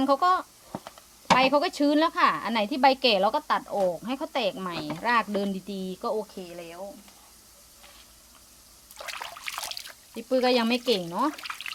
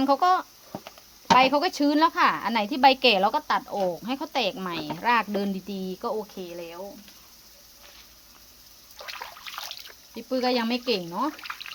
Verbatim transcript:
เขาก็ใบเขาก็ชื้นแล้วค่ะอันไหนที่ใบแก่เราก็ตัดออกให้เขาแตกใหม่รากเดินดีๆก็โอเคแล้วพี่ปุ้ยก็ยังไม่เก่งเนาะ